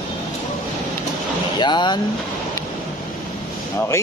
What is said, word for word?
Yan. Okay.